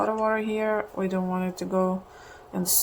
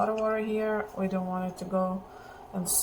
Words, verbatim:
A lot of water here. We don't want it to go and